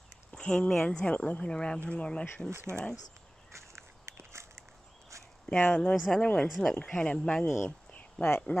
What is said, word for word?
Caveman's out looking around for more mushrooms for us. Now, those other ones look kind of buggy, but not